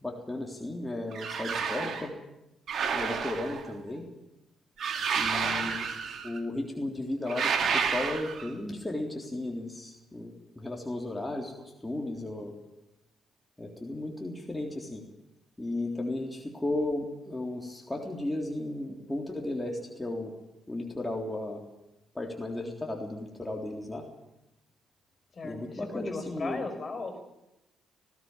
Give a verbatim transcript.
bacana assim, é uma cidade histórica, é veterano também. E o ritmo de vida lá do pessoal é bem diferente, assim, eles, em relação aos horários, costumes, ou, é tudo muito diferente, assim. E também a gente ficou uns quatro dias em Punta del Este, que é o, o litoral, a parte mais agitada do litoral deles lá. Certo. É muito bacana, assim, as praias lá? Ou...